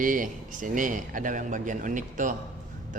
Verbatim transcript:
Di sini ada yang bagian unik tuh.